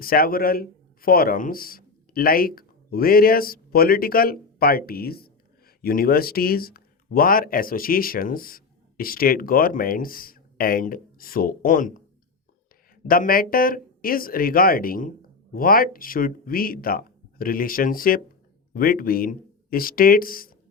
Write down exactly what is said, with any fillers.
several forums like various political parties, universities, war associations, state governments, and so on. The matter is regarding what should be the relationship between states